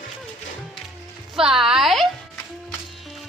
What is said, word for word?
five,